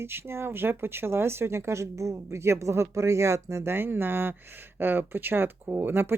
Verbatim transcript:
січня вже почала. Сьогодні, кажуть, був, є благоприятний день на початку, на